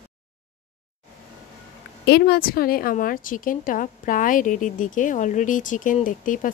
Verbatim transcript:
এর মাঝখানে আমার চিকেনটা প্রায় রেডির দিকে। অলরেডি চিকেন দেখতেই পাচ্ছেন